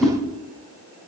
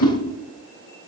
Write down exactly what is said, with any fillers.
(no speech)